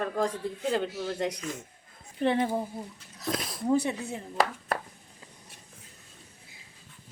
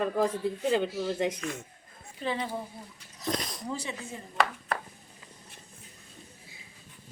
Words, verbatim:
কষ্ট দিকে প্রাইভেট পড়বে যাইস নি প্লেনে বহু মুই সাথে যাবো